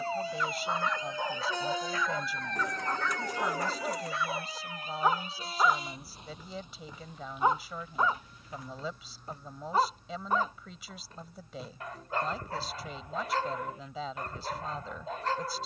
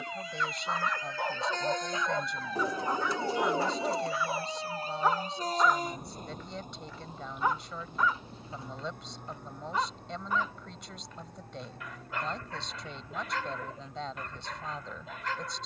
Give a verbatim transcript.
probation of his uncle Benjamin, who promised to give him some volumes of sermons that he had taken down in shorthand from the lips of the most eminent preachers of the day. Like this trade much better than that of his father, but still